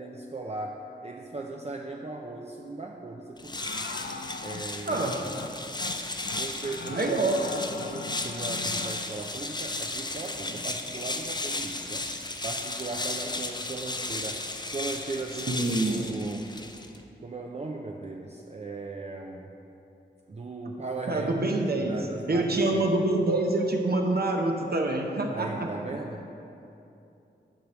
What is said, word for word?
escolar, eles faziam sardinha com arroz, isso me marcou, não sei por quê. É, você não costuma na escola pública, aqui escola pública, particular não tem isso, né? Particular cada uma sua lancheira. Sua lancheira do. Como é o nome, meu Deus? É. Do Power Rangers. Do Ben dez. Eu tinha uma do Ben dez e eu tive uma do Naruto também.